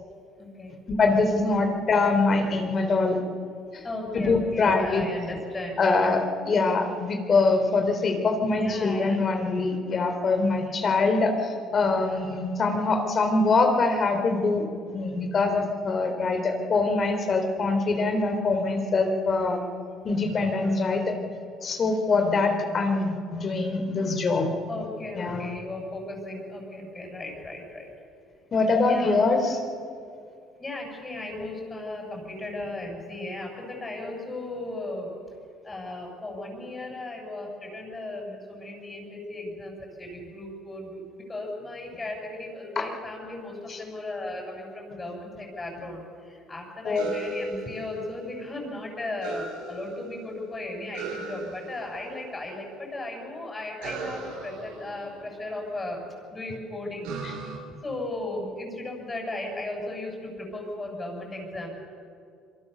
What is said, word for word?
Okay. But this is not uh, my aim at all to Okay, do okay. I traveling. understand. Uh, yeah, because for the sake of my Yeah, children I only, yeah, for my child, um, somehow some work I have to do mm, because of her, right? For my self confidence and for my self uh, independence, right? So for that, I'm doing this job. okay, Yeah. okay. You are focusing. Okay, okay. Right, right, right. What about Yeah. yours? Yeah, actually, I was uh, completed a M C A. After that, I also uh, for one year I was written the so many T N P S C exams actually group four group because my category uh, my family most of them are uh, coming from government side background. After I made Oh, M C A also they are not uh, allowed to me go to for any I T job. But uh, I like I like but uh, I know I I have a pressure uh, pressure of uh, doing coding. So instead of that, I, I also used to prepare for government exam.